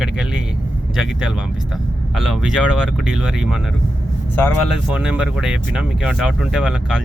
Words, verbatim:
ఇక్కడికి వెళ్ళి జగిత్యాల పంపిస్తా. అలా విజయవాడ వరకు డెలివరీ ఇవ్వమన్నారు సార్. వాళ్ళది ఫోన్ నెంబర్ కూడా చెప్పినా, మీకు ఏమైనా డౌట్ ఉంటే వాళ్ళకి కాల్